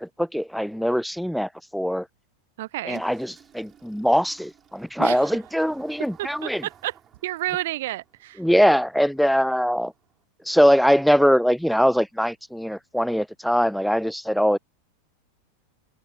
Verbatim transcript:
to cook it. I've never seen that before. Okay. And I just I lost it on the trial. I was like, dude, what are you doing? You're ruining it. Yeah. And uh, so like I never like, you know, I was like nineteen or twenty at the time. Like I just had always